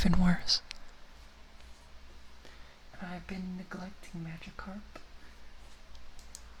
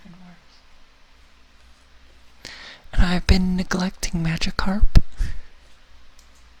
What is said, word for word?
been worse. And I've been neglecting Magikarp.